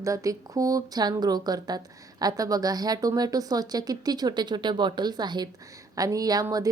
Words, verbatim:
सुद्धा ते खूप छान ग्रो करतात. आता बघा ह्या टोमॅटो सॉसच्या किती छोट्या छोट्या बॉटल्स आहेत आणि यामध्ये